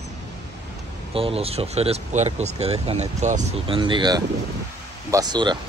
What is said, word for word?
Todos los choferes puercos que dejan ahí toda su mendiga basura.